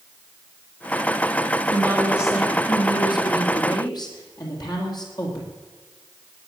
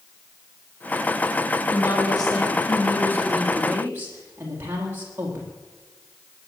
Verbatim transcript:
The model is seven hundred meters beneath the waves, and the panels open.